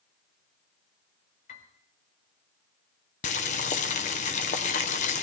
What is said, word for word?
(no speech)